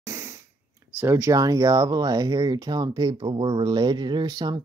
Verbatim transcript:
So, Johnny Gobble, I hear you're telling people we're related or something?